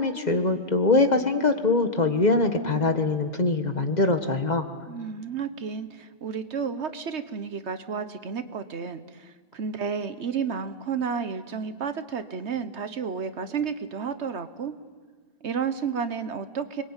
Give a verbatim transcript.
줄고 또 오해가 생겨도 더 유연하게 받아들이는 분위기가 만들어져요. 음, 하긴, 우리도 확실히 분위기가 좋아지긴 했거든. 근데 일이 많거나 일정이 빠듯할 때는 다시 오해가 생기기도 하더라고. 이런 순간엔 어떻게